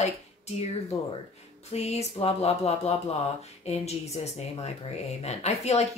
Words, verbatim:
like, dear Lord, please, blah, blah, blah, blah, blah. In Jesus' name I pray, amen. I feel like